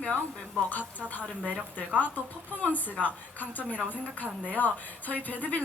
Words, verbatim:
명 멤버 각자 다른 매력들과 또 퍼포먼스가 강점이라고 생각하는데요. 저희 배드빌